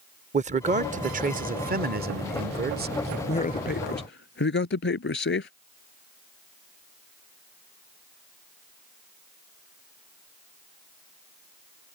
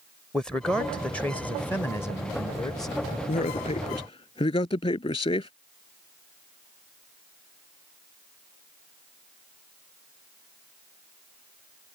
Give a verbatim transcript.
With regard to the traces of feminism in converts... Where are the papers? Have you got the papers safe?